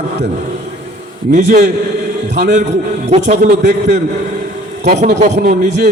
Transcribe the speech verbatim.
রাখতেন, নিজে ধানের গোছাগুলো দেখতেন, কখনো কখনো নিজে